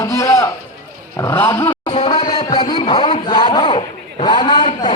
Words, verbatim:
Raju Bhau Jadhav Rana